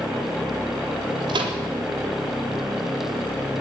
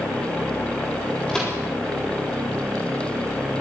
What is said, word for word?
(no speech)